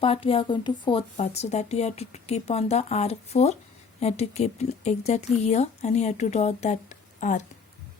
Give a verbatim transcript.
part we are going to fourth part, so that you have to keep on the arc four, you have to keep exactly here and you have to draw that arc.